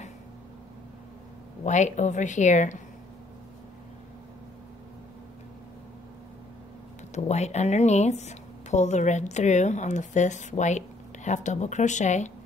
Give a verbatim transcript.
white over here. Put the white underneath, pull the red through on the fifth white half double crochet,